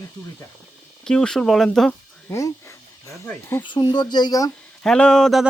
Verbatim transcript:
কি উসুল বলেন তো? হ্যাঁ ভাই, খুব সুন্দর জায়গা। হ্যালো দাদা।